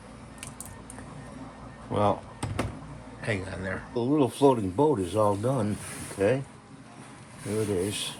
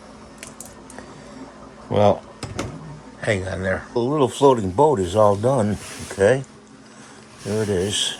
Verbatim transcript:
Well, hang on there. The little floating boat is all done, okay? There it is.